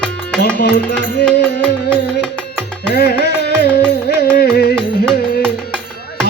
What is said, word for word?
মাওলা রে